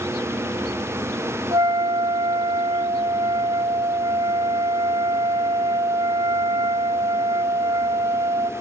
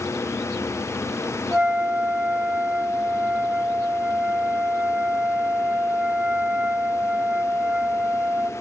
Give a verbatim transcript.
(no speech)